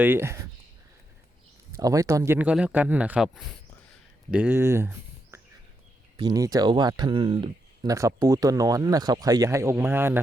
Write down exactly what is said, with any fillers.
เอาไว้ตอนเย็นก็แล้วกันนะครับเด้อปีนี้เจ้าอาวาสท่านนะครับปูตัวนอนนะครับขยายออกมานะ